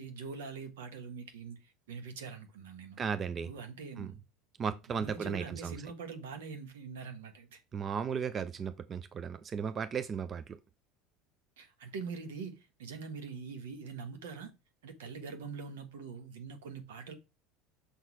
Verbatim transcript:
ఈ జోలాలి పాటలు మీకు ఇన్ వినిపించారనుకున్నాను నేను. కాదండి. ఓహ్! అంటే హ్మ్. మొత్తం అంతా కూడాను మంచిగుంది. ఐటెమ్ అంటే సాంగ్సే. సినిమా పాటలు బానే ఇన్ విన్నారనమాట అయితే. మామూలుగా కాదు చిన్నప్పటి నుంచి కూడాను. సినిమా పాటలే, సినిమా పాటలు. అంటే మీరిది నిజంగా మీరు ఇవి ఇది నమ్ముతారా? అంటే తల్లి గర్భంలో ఉన్నప్పుడు విన్న కొన్ని పాటలు